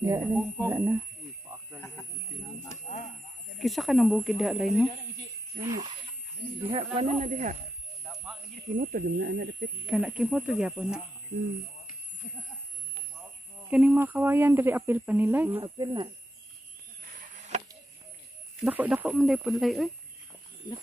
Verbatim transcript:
Ya, wala na. Kisa ka ng bukid diha lay no? Diha, paano na diha? Kimotod na ana dapit. Kana kimotod gyapon na. Hmm. Kaning mga kawayan diri apil pa nila. Mga apil na. Dako dako man day pudlay oy.